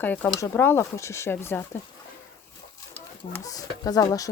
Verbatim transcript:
яка вже брала, хоче ще взяти. Ось. Казала, що